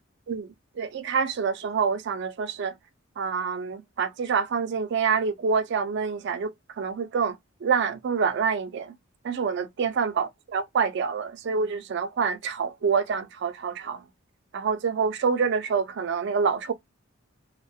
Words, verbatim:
嗯，对，一开始的时候我想着说是，嗯，把鸡爪放进电压力锅这样焖一下，就可能会更烂、更软烂一点。但是我的电饭煲居然坏掉了，所以我就只能换炒锅这样炒炒炒。然后最后收汁儿的时候，可能那个老抽